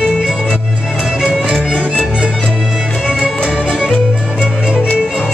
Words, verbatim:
(no speech)